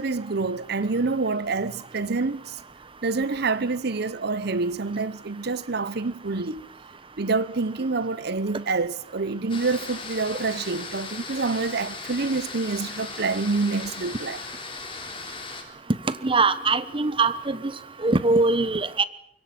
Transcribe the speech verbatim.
is growth. And you know what else? Presence doesn't have to be serious or heavy. Sometimes it's just laughing fully without thinking about anything else, or eating your food without rushing. Talking to someone is actually listening instead of planning your next reply. Yeah, I think after this whole